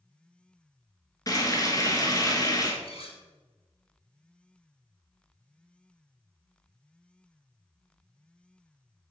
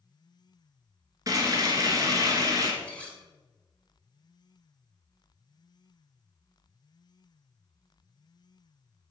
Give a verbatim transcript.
(no speech)